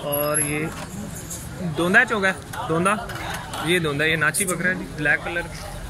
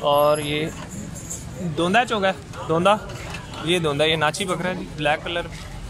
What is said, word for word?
और ये दोंदा चौगा है, दोंदा, ये दोंदा, ये नाची बकरा है जी, ब्लैक कलर